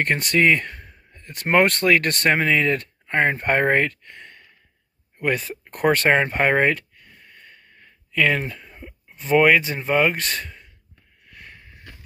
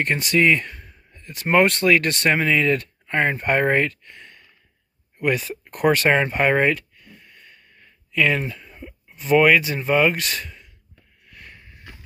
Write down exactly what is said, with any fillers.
You can see it's mostly disseminated iron pyrite with coarse iron pyrite in voids and vugs.